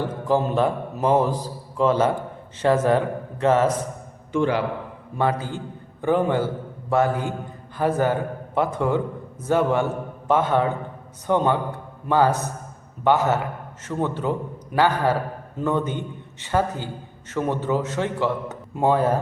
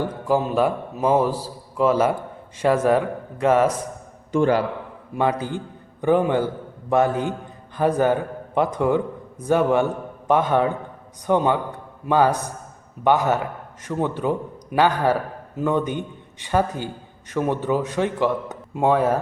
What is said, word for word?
কমলা, মৌজ, কলা, সাজার, গাছ, তুরাব, মাটি, রমেল, বালি, হাজার, পাথর, জাবাল, পাহাড়, সমাক, মাছ, বাহার, সমুদ্র, নাহার, নদী, সাথী, সমুদ্র সৈকত, ময়া,